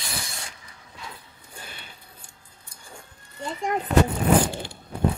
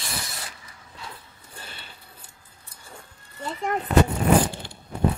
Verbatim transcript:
This is so scary.